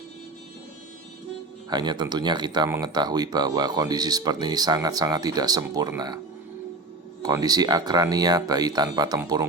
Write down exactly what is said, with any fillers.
Hanya tentunya kita mengetahui bahwa kondisi seperti ini sangat-sangat tidak sempurna. Kondisi akrania bayi tanpa tempurung